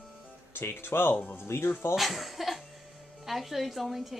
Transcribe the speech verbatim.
Take twelve of Leader Faulkner. Actually, it's only take